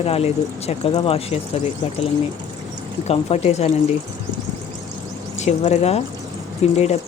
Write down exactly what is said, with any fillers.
రాలేదు, చక్కగా వాష్ చేస్తుంది బట్టలన్నీ. కంఫర్ట్ వేసానండి. చివరిగా పిండేటప్పుడు